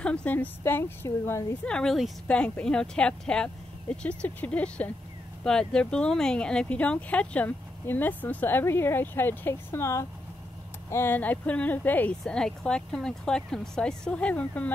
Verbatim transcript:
Comes in and spanks you with one of these. Not really spank, but you know, tap tap. It's just a tradition. But they're blooming, and if you don't catch them, you miss them. So every year I try to take some off, and I put them in a vase, and I collect them and collect them. So I still have them from my